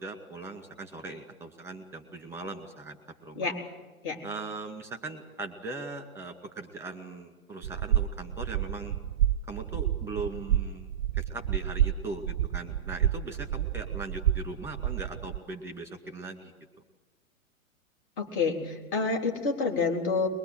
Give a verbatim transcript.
Dia pulang misalkan sore nih atau misalkan jam tujuh malam misalkan sampai rumah. Ya, ya. Eee, misalkan ada, eee, pekerjaan perusahaan atau kantor yang memang kamu tuh belum catch up di hari itu gitu kan. Nah itu biasanya kamu kayak lanjut di rumah apa enggak? Atau be dibesokin lagi gitu? Oke, eee, itu tuh tergantung